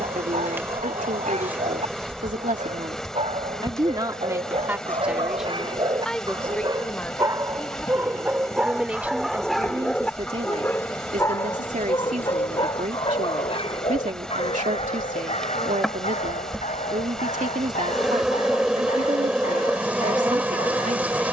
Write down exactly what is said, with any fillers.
for the year eighteen thirty-two was a blessed one. I do not lament the passed generations. I go straight to the mark. Be happy. Rumination, as prevalent as the daily, is the necessary seasoning of a great joy. Missing on a sharp Tuesday, or at the Midlands, where you be taken aback, but, with a giggling critic, they are simply amusing.